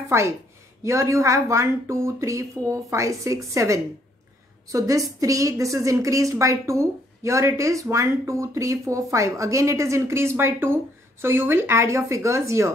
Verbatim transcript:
five. Here you have one, two, three, four, five, six, seven. So this three, this is increased by two. Here it is one, two, three, four, five. Again it is increased by two. So you will add your figures here.